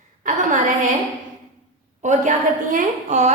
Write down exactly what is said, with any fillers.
अब हमारा है और क्या करती हैं और